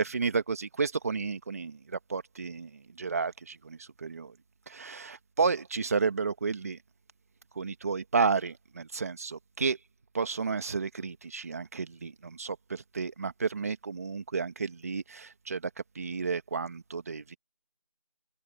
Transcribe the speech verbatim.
è finita così. Questo con i, con i rapporti gerarchici, con i superiori. Poi ci sarebbero quelli con i tuoi pari, nel senso che possono essere critici anche lì, non so per te, ma per me comunque anche lì c'è da capire quanto devi